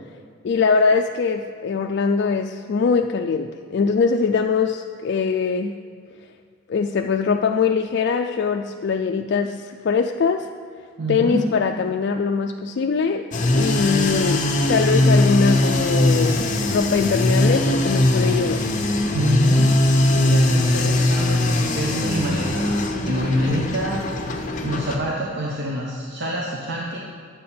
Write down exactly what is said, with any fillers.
Y la verdad es que eh, Orlando es muy caliente. Entonces necesitamos eh, este, pues, ropa muy ligera, shorts, playeritas frescas, tenis uh-huh. para caminar lo más posible y tal vez alguna eh, ropa impermeable que nos puede ayudar. Los zapatos pueden ser unas chalas o chanti